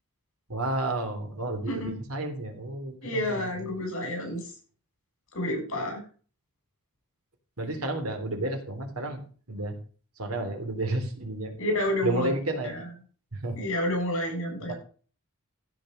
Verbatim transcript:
Wow, oh lebih lebih ke Mm-mm. sains ya. Oh, oke Iya, oke oke. Google Science. Gue I P A. Berarti sekarang udah udah beres dong kan? Sekarang udah sore lah ya, udah beres ininya. Iya, udah Udah mulai mulai. weekend lah Ya. ya. Iya, udah mulai nyantai.